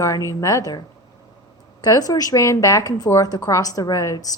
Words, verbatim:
our new mother. Gophers ran back and forth across the road,